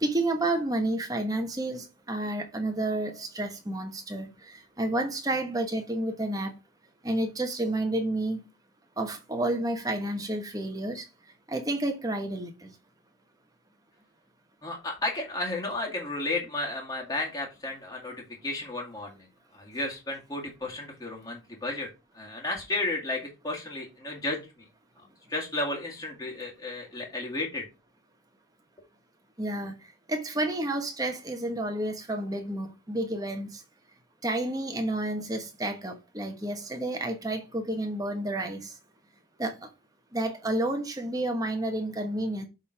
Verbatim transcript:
Speaking about money, finances are another stress monster. I once tried budgeting with an app and it just reminded me of all my financial failures. I think I cried a little. Uh, I, I can, I you know, I can relate. My uh, my bank app sent a notification one morning. Uh, you have spent forty percent of your monthly budget, and I stared at it like it personally, you know, judged me. Uh, stress level instantly uh, uh, ele- elevated. Yeah, it's funny how stress isn't always from big mo- big events. Tiny annoyances stack up. Like yesterday, I tried cooking and burned the rice. The that alone should be a minor inconvenience.